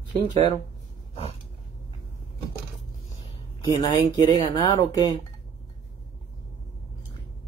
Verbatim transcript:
Chinchero. ¿Que nadie quiere ganar o qué?